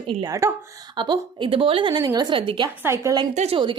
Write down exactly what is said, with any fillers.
ഇല്ല കേട്ടോ. അപ്പോൾ ഇതുപോലെ തന്നെ നിങ്ങൾ ശ്രദ്ധിക്കുക. സൈക്കിൾ ലെങ്ത് ചോദിക്കുക